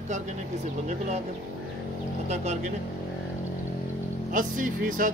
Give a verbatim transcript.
करके ने किसी बंदे को ला के पता करके ने अस्सी फीसद